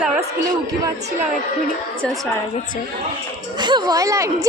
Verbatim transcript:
আমরা স্কুলে উকি মারছিলাম এক্ষুনি, জাস্ট আর গেছে, ভয় লাগছে।